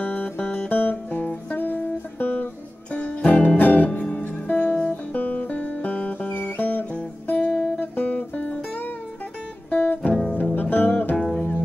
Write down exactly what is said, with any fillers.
(no speech)